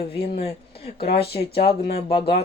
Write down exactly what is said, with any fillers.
він краще тягне багато